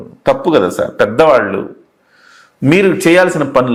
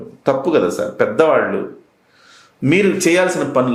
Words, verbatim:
తప్పు కదా సార్. పెద్దవాళ్ళు మీరు చేయాల్సిన పనులు